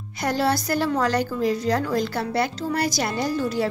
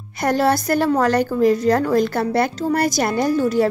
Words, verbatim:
hello আসসালামু আলাইকুম everyone, welcome back to my channel Nuria